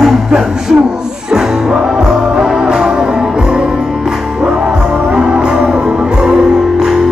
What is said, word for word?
(no speech)